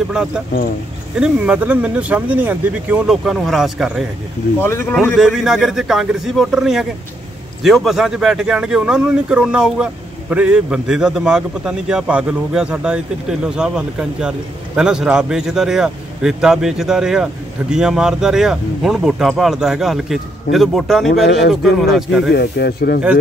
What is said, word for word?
ਬਣਾਤਾ ਇਹਨੇ मतलब ਮੈਨੂੰ ਸਮਝ ਨਹੀਂ ਆਉਂਦੀ ਵੀ ਕਿਉਂ ਲੋਕਾਂ ਨੂੰ ਹਰਾਸ ਕਰ ਰਹੇ ਹੈਗੇ। ਕਾਲਜ ਕੋਲ ਹੁਣ ਦੇਵੀ ਨਗਰ 'ਚ ਕਾਂਗਰਸੀ ਵੋਟਰ ਨਹੀਂ ਹੈਗੇ, ਜੇ ਉਹ ਬੱਸਾਂ 'ਚ ਬੈਠ ਕੇ ਆਣਗੇ ਉਹਨਾਂ ਨੂੰ ਨਹੀਂ ਕਰੋਨਾ ਹੋਊਗਾ। ਪਰ ਇਹ ਬੰਦੇ ਦਾ ਦਿਮਾਗ ਪਤਾ ਨਹੀਂ ਕਿਆ ਪਾਗਲ ਹੋ ਗਿਆ। ਸਾਡਾ ਇੱਥੇ ਢਿੱਲੋਂ ਸਾਹਿਬ ਹਲਕਾ ਇੰਚਾਰਜ ਪਹਿਲਾਂ ਸ਼ਰਾਬ ਵੇਚਦਾ ਰਿਹਾ, ਰੇਤਾ ਵੇਚਦਾ ਰਿਹਾ, ਠੱਗੀਆਂ ਮਾਰਦਾ ਰਿਹਾ, ਹੁਣ ਵੋਟਾਂ ਭਾਲਦਾ ਹੈਗਾ ਹਲਕੇ 'ਚ। ਜਦੋਂ ਵੋਟਾਂ ਨਹੀਂ ਪੈ ਰਹੀਆਂ ਲੋਕਾਂ ਨੂੰ ਹਰਾਸ ਕਰ ਰਹੇ।